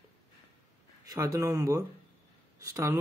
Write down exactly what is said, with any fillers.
সাত নম্বর স্টানু